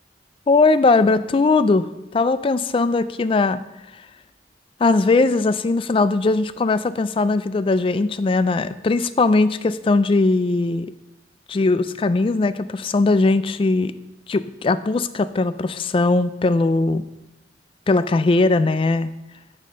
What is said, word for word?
Oi, Bárbara, tudo? Tava pensando aqui na. Às vezes, assim, no final do dia, a gente começa a pensar na vida da gente, né? na- Principalmente questão de, de os caminhos, né? Que a profissão da gente, que o- que a busca pela profissão, pelo, pela carreira, né?